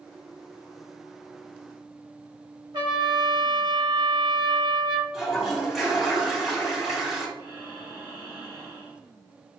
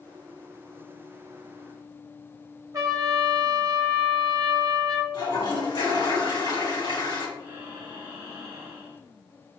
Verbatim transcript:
(no speech)